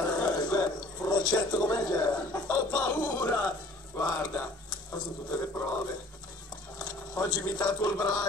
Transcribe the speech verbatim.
Progetto com'è che è? Ho paura! Guarda, ho fatto tutte le prove. Oggi mi tatuo il braccio.